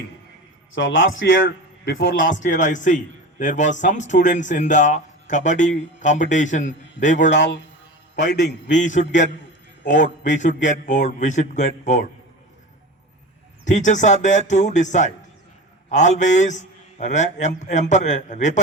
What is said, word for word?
So last year, before last year, I see there was some students in the Kabaddi competition. They were all fighting. We should get vote. We should get vote. We should get vote. Teachers are there to decide. Always re- em- em-